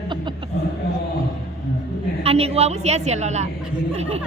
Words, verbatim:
อันนี้ว่ามึงเสียเสียแล้วล่ะ